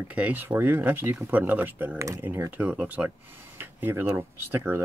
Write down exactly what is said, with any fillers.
case for you. And actually, you can put another spinner in, in here too, it looks like. They give you a little sticker there.